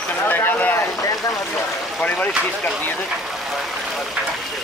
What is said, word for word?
बड़ी बड़ी फीस कर दी है।